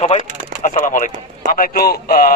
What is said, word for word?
সবাই আসসালামু আলাইকুম। আমরা একটু